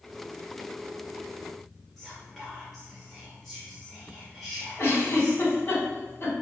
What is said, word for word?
Sometimes the things you see in the shadows